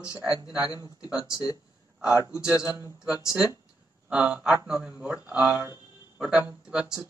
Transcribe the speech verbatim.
একদিন আগে মুক্তি পাচ্ছে, আর উজ্জাজান মুক্তি পাচ্ছে আট নভেম্বর, আর ওটা মুক্তি পাচ্ছে